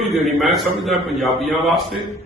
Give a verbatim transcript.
ਦੇਣੀ ਮੈਂ ਸਮਝਦਾ ਪੰਜਾਬੀਆਂ ਵਾਸਤੇ